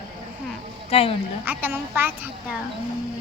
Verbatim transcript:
काय म्हणलं आता मग पाच हात